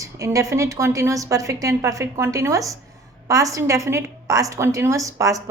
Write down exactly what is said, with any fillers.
indefinite continuous, perfect and perfect continuous, past indefinite, past continuous, past